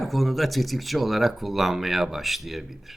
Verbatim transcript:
konuda tetikçi olarak kullanmaya başlayabilir.